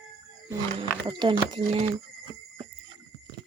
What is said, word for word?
Ito natin yan.